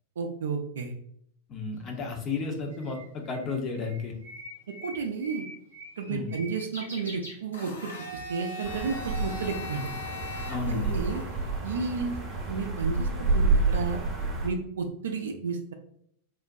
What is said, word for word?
Okay. Okay. హ్మ్. అంటే ఆ సీరియస్‌నెస్‌ని మొత్తం కంట్రోల్ చేయడానికి. ఇంకోటండి, ఇక్కడ మీరు హ్మ్. పని చేస్తున్నప్పుడు మీరు ఎక్కువగా ఒత్తిడి స్టేజ్ కంటేనే కొంచెం ఒత్తిడి ఎక్కువండి. అవునండి. అయితే ఈ మీరు పని చేసేటప్పుడు ఇక్కడ మీకు ఒత్తిడి మీ